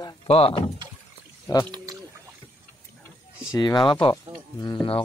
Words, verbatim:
Po. Oh. Si Mama po. Hmm, okay.